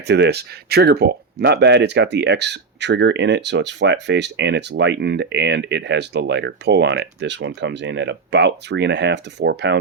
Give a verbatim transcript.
To this trigger pull, not bad. It's got the X trigger in it, so it's flat faced and it's lightened, and it has the lighter pull on it. This one comes in at about three and a half to four pounds.